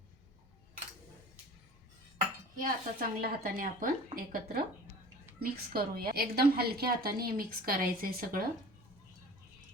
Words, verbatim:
हे आता चांगल्या हाताने आपण एकत्र मिक्स करूया. एकदम हलक्या हाताने हे मिक्स करायचं आहे सगळं.